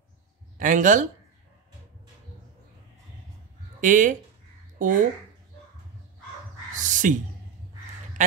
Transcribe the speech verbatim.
Angle A O C.